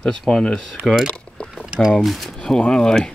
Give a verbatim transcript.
This one is good. Um, while I